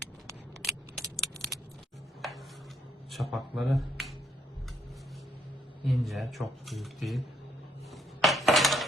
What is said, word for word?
Çapakları ince, çok büyük değil.